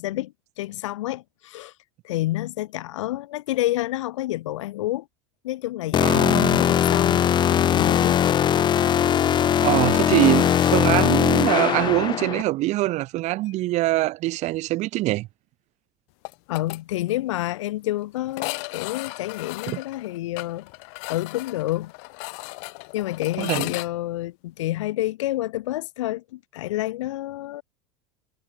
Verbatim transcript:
xe buýt trên sông ấy thì nó sẽ chở, nó chỉ đi thôi, nó không có dịch vụ ăn uống. Nói chung là vậy. Ờ, thế thì phương án uh, ăn uống trên đấy hợp lý hơn là phương án đi uh, đi xe như xe buýt chứ nhỉ? Ừ, thì nếu mà em chưa có kiểu trải nghiệm mấy cái đó thì uh, tự cũng được. Nhưng mà chị thì chị, uh, chị hay đi cái water bus thôi. Tại Lan nó